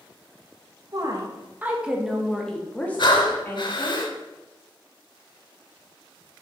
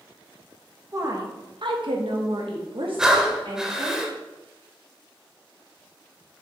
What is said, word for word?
Why, I could no more eat brisket and cream